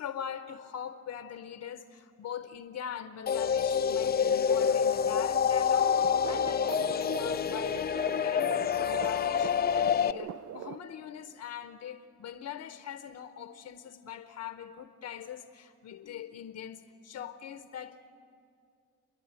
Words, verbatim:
provide to hope where the leaders, both India and Bangladesh, might be involved in the direct dialogue and the recent remark by the current Bangladesh leader Muhammad Yunus and uh, Bangladesh has no options but have a good ties with the Indians showcase that